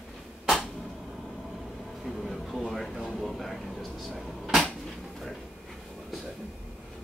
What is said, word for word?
I think we're going to pull our elbow back in just a second. All right, hold on a second.